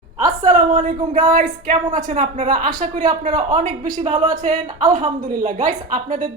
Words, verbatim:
আসসালামু আলাইকুম গাইস, কেমন আছেন আপনারা? আশা করি আপনারা অনেক বেশি ভালো আছেন। আলহামদুলিল্লাহ গাইস, আপনাদের